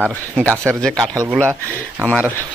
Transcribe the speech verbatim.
আর গাছের যে কাঁঠালগুলা আমার